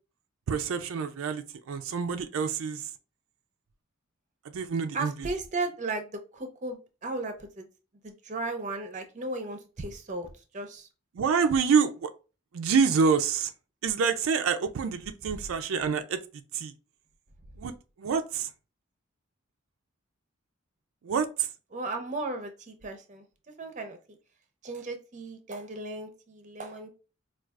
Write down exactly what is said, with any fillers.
perception of reality on somebody else's. I don't even know the I've English. tasted like the cocoa. How will I put it? The dry one, like you know when you want to taste salt, just Why will you? wh- Jesus! It's like saying I opened the Lipton sachet and I ate the tea. What? What? What? well, I'm more of a tea person. Different kind of tea. Ginger tea, dandelion tea, lemon